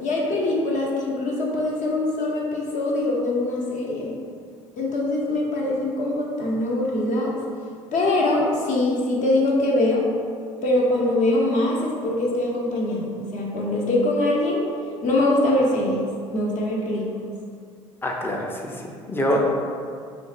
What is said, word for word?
Y hay películas que incluso pueden ser un solo episodio de una serie. Entonces me parecen como tan aburridas. Pero sí, sí te digo que veo. Pero cuando veo más es porque estoy acompañada. O sea, cuando estoy con alguien, no me gusta ver series, me gusta ver películas. Ah, claro, sí, sí. Yo